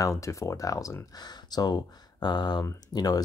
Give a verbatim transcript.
down to four thousand. So um, you know,